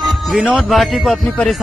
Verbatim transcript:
विनोद भाटी को अपनी परेशानी